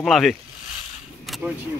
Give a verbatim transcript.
Vamos lá ver. Prontinho.